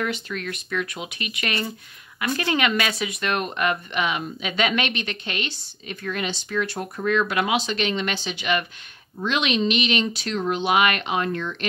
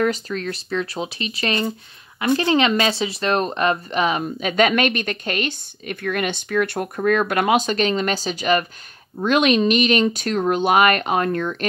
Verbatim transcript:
through your spiritual teaching. I'm getting a message, though, of um, that may be the case if you're in a spiritual career, but I'm also getting the message of really needing to rely on your